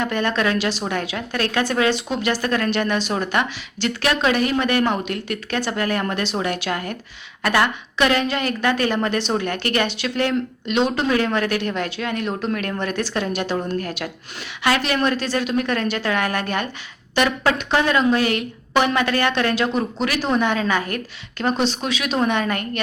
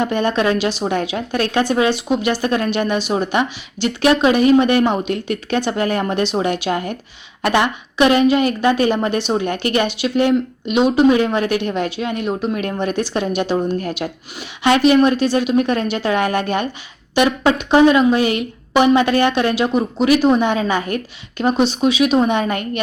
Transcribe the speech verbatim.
आपल्याला करंज्या सोडायच्या. तर एकाच वेळेस खूप जास्त करंज्या न सोडता जितक्या कढईमध्ये मावतील तितक्याच आपल्याला यामध्ये सोडायच्या आहेत. आता करंज्या एकदा तेलामध्ये सोडल्या की गॅसची फ्लेम लो टू मिडियमवरती ठेवायची आणि लो टू मिडियमवरतीच करंज्या तळून घ्यायच्यात. हाय फ्लेमवरती जर तुम्ही करंज्या तळायला घ्याल तर पटकन रंग येईल, पण मात्र या करंज्या कुरकुरीत होणार नाहीत किंवा खुसखुशीत होणार नाही.